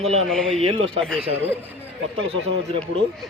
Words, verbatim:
వందల నలభై ఏళ్ళలో స్టార్ట్ చేశారు. కొత్తగా స్వతంత్రం వచ్చినప్పుడు